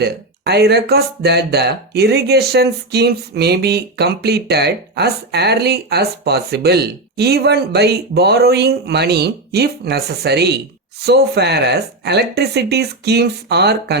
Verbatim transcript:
I request that the irrigation schemes may be completed as early as possible, even by borrowing money if necessary. So far as electricity schemes are concerned,